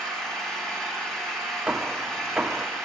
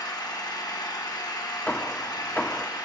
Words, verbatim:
(no speech)